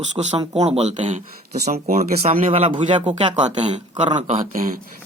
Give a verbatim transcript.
उसको समकोण बोलते हैं। तो समकोण के सामने वाला भुजा को क्या कहते हैं? कर्ण कहते हैं।